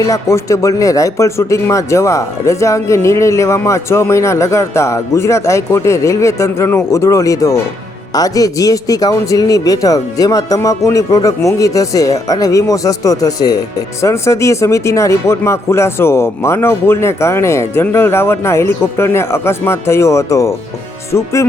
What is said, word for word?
મહિલા કોન્સ્ટેબલને રાઇફલ શૂટિંગમાં જવા રજા અંગે નિર્ણય લેવામાં છ મહિના લગાડતા ગુજરાત હાઈકોર્ટે રેલવે તંત્રનો ઉધડો લીધો। આજે જીએસટી કાઉન્સિલની બેઠક, જેમાં તમાકુની પ્રોડક્ટ મોંઘી થશે અને વીમો સસ્તો થશે। સંસદીય સમિતિના રિપોર્ટમાં ખુલાસો, માનવ ભૂલને કારણે જનરલ રાવતના હેલિકોપ્ટરને અકસ્માત થયો હતો। સુપ્રીમ